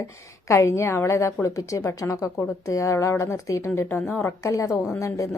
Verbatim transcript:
കഴിഞ്ഞ് അവളെ ഇതാ കുളിപ്പിച്ച് ഭക്ഷണമൊക്കെ കൊടുത്ത് അവളവിടെ നിർത്തിയിട്ടുണ്ട് കേട്ടോ. ഒന്ന് ഉറക്കല്ല തോന്നുന്നുണ്ട്.